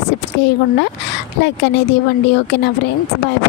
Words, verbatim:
Subscribe చేయకుండా like అనేది ఇవ్వండి. ఓకేనా ఫ్రెండ్స్, బాయ్ బాయ్.